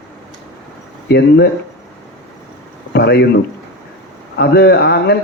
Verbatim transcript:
എന്ന് പറയുന്നു. അത് അങ്ങനെ